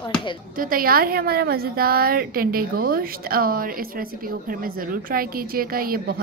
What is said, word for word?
और हेल्थ। तो तैयार है हमारा मज़ेदार टिंडे गोश्त और इस रेसिपी को घर में ज़रूर ट्राई कीजिएगा। ये बहुत